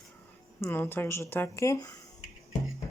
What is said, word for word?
No, także takie.